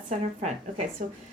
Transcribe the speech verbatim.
center front. Okay, so